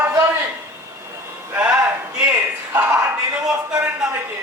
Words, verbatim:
কি দিনও বস্তারের নামে কি